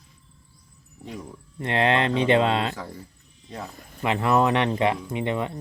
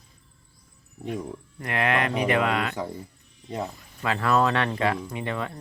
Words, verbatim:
อยู่เนี่ยมีแต่ว่าบ้านเฮานั่นก็มีแต่ว่า